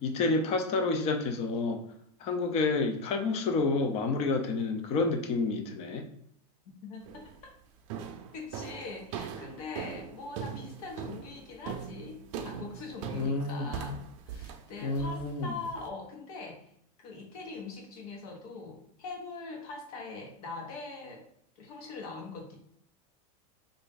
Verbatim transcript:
이태리 파스타로 시작해서 한국의 칼국수로 마무리가 되는 그런 느낌이 드네. 그치. 근데 뭐 다 비슷한 종류이긴 하지. 다 국수 음, 종류니까. 네, 음, 파스타. 어, 근데 그 이태리 음식 중에서도 해물 파스타에 나베 형식으로 나오는 것도